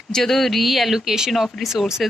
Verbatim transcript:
ਜਦੋਂ ਰੀਐਲੋਕੇਸ਼ਨ of resources